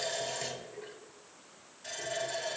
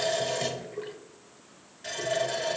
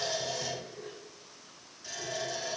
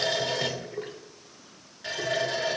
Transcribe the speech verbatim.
(no speech)